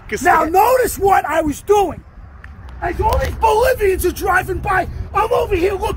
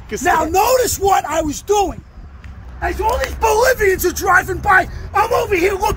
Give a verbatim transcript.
Now notice what I was doing. As all these Bolivians are driving by, I'm over here looking.